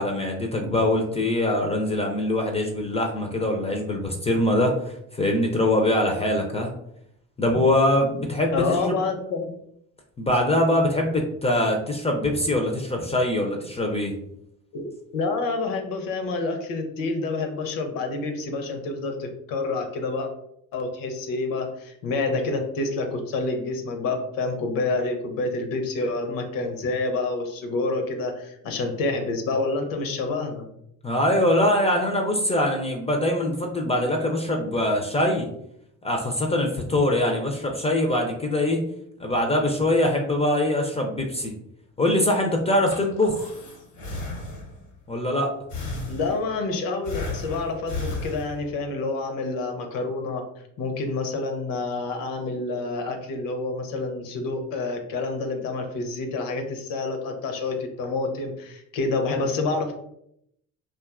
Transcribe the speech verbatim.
على معدتك بقى، قلت ايه انزل اعمل لي واحد عيش باللحمه كده ولا عيش بالبسطرمه ده، فاهمني، تروق بيه على حالك. ها ده هو بتحب اه تشرب بقى. بعدها بقى، بتحب ت- تشرب بيبسي ولا تشرب شاي ولا تشرب ايه؟ لا انا بحب فاهم الاكل التقيل ده، بحب اشرب بعديه بيبسي بقى عشان تفضل تتكرع كده بقى، وتحس ايه بقى، معده كده تسلك وتسلك جسمك بقى، فاهم، كوبايه كوبايه البيبسي، واما الكنزايه بقى والسجاره كده عشان تحبس بقى، ولا انت مش شبهنا؟ ايوه، لا يعني انا بص، يعني ب- دايما بفضل بعد الاكل بشرب آه، شاي، آه، خاصة الفطور، يعني بشرب شاي بعد كده ايه، بعدها بشوية احب بقى ايه اشرب بيبسي. قول لي صح، انت بتعرف تطبخ ولا لا؟ لا ما مش قوي، بس بعرف اطبخ كده يعني، فاهم، اللي هو اعمل آه، مكرونه، ممكن مثلا آه، اعمل آه، اكل اللي هو مثلا صدوق، آه، الكلام ده اللي بيتعمل في الزيت، الحاجات السهله، تقطع شويه الطماطم كده، بحب بس بعرف